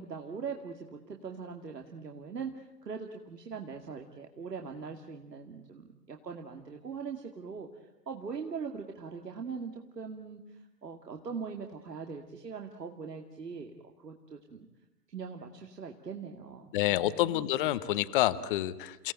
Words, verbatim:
나 오래 보지 못했던 사람들 같은 경우에는 그래도 쪼끔 시간 내서 이렇게 오래 만날 수 있는 좀 여건을 만들고 하는 식으로 어 모임별로 그렇게 다르게 하면은 쪼끔 어 그 어떤 모임에 더 가야 될지 시간을 더 보낼지 어 그것도 좀 균형을 맞출 수가 있겠네요. 네. 어떤 분들은 보니까 그